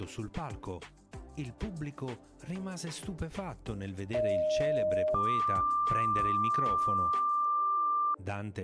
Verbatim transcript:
Sul palco, il pubblico rimase stupefatto nel vedere il celebre poeta prendere il microfono. Dante